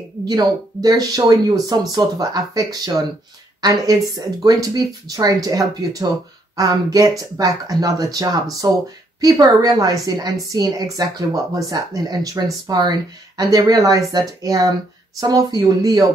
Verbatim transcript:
you know, they're showing you some sort of affection, and it's going to be trying to help you to um, get back another job. So people are realizing and seeing exactly what was happening and transpiring, and they realize that um, some of you Leo